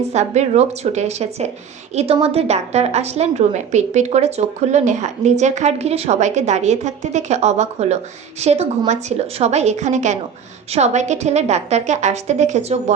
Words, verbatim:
Sabbir rope ছুটে এসেছে। ইতোমধ্যে ডাক্তার আসলেন রুমে। পিটপিট করে চোখ খুলল নেহা। নিজের খাট ঘিরে সবাইকে দাঁড়িয়ে থাকতে দেখে অবাক হলো। সে তো ঘুমাচ্ছিল, সবাই এখানে কেন? সবাইকে ঠেলে ডাক্তারকে আসতে দেখে চোখ